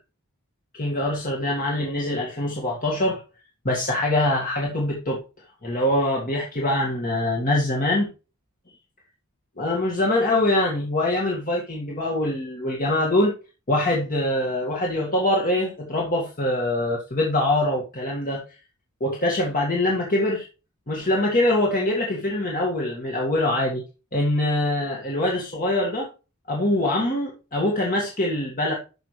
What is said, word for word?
كينج ارثر ده يا معلم نزل ألفين وسبعتاشر، بس حاجه حاجه توب التوب، اللي هو بيحكي بقى عن ناس زمان، مش زمان قوي يعني، وايام الفايكنج بقى والجماعه دول. واحد واحد يعتبر ايه اتربى في في بيت دعاره والكلام ده، واكتشف بعدين لما كبر، مش لما كبر، هو كان جايب لك الفيلم من اول من اوله عادي، ان الواد الصغير ده ابوه وعمه، ابوه كان ماسك البلد